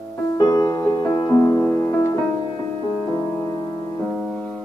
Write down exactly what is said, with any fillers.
(no speech)